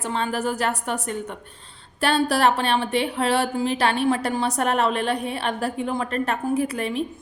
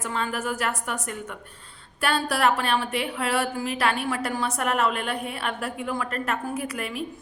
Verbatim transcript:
अंदाज जास्त असेल तर. त्यानंतर आपण यामध्ये हळद, मीठ आणि मटण मसाला लावलेला हे अर्धा किलो मटण टाकून घेतलं आहे मी.